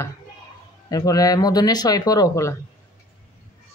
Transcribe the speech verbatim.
এরপরে মদনের ছয় পরও খোলা